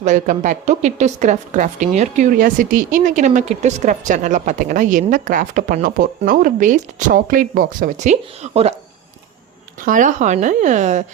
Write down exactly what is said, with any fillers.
Welcome back to Kittus craft grafting your curiosity. இன்றைக்கி நம்ம Kittus craft சேனலில் பார்த்தீங்கன்னா என்ன கிராஃப்ட் பண்ண போகிறோம்னா, ஒரு வேஸ்ட் சாக்லேட் பாக்ஸை வச்சு ஒரு அழகான